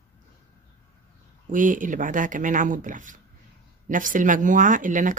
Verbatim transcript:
واللي بعدها كمان عمود بلف، نفس المجموعة اللي انا